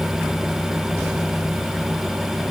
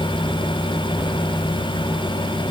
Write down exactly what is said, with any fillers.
(no speech)